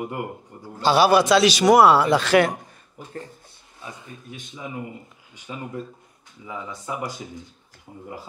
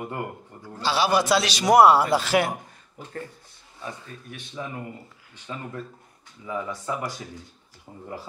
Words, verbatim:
הרב רצה לשמוע, לכן. אוקיי, אז יש לנו, יש לנו לסבא שלי, זכרונו לברכה,